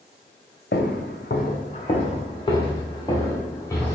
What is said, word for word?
(no speech)